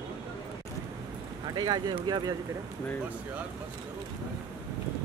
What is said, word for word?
हटेगा आज हो गया अभी आज तेरे नहीं बस यार बस करो।